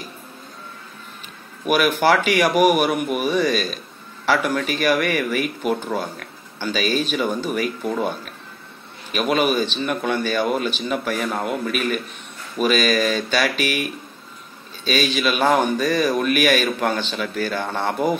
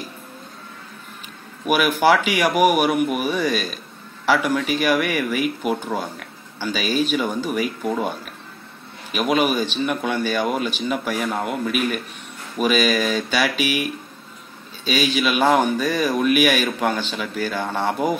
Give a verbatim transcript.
ஒரு forty above வரும்போது ஆட்டோமேட்டிக்காகவே வெயிட் போட்டுருவாங்க. அந்த ஏஜில் வந்து வெயிட் போடுவாங்க. எவ்வளவு சின்ன குழந்தையாவோ இல்லை சின்ன பையனாவோ மிடில் ஒரு தேர்ட்டி ஏஜ்லலாம் வந்து ஒல்லியாக இருப்பாங்க சில பேர். ஆனால் அபோவ்